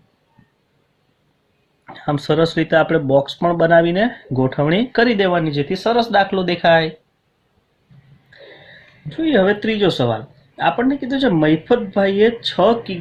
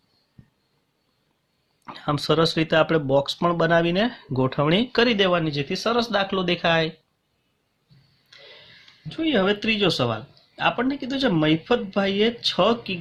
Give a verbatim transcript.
આમ સરસ રીતે આપણે બોક્સ પણ બનાવીને ગોઠવણી કરી દેવાની જેથી સરસ દાખલો દેખાય. જોઈએ હવે ત્રીજો સવાલ. આપણને કીધું છે મહિફતભાઈએ છ કિલો